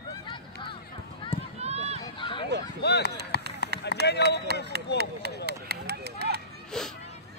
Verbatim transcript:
Макс, одень алую футболку.